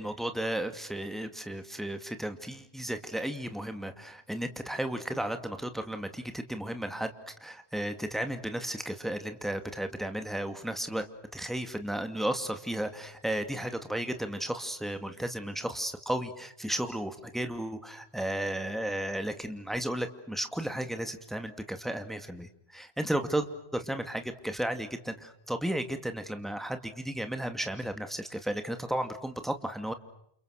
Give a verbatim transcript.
الموضوع ده في في في في تنفيذك لأي مهمة، إن أنت تحاول كده على قد ما تقدر لمّا تيجي تدّي مهمة لحد آآ، تتعمل بنفس الكفاءة اللي أنت بت بتعملها، وفي نفس الوقت خايف إن إنه يأثّر فيها. آآ، دي حاجة طبيعية جدًا من شخص ملتزم، من شخص قوي في شغله وفي مجاله. آآ، لكن عايز أقول لك مش كل حاجة لازم تتعمل بكفاءة مية في المية. أنت لو بتقدر تعمل حاجة بكفاءة عالية جدًا، طبيعي جدًا إنك لمّا حد جديد ييجي يعملها مش هيعملها بنفس الكفاءة، لكن أنت طبعًا بتكون بتطمح إن هو